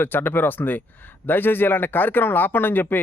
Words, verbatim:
చెడ్డ పేరు వస్తుంది. దయచేసి ఇలాంటి కార్యక్రమాలు ఆపండి అని చెప్పి